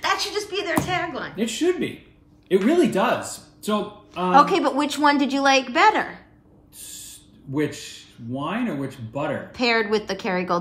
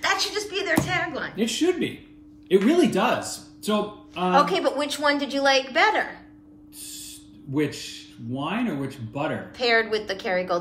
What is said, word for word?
That should just be their tagline. It should be. It really does. So. Um, okay, but which one did you like better? Which wine or which butter? Paired with the Kerrygold.